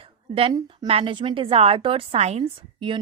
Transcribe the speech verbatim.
Then management is an art or science. You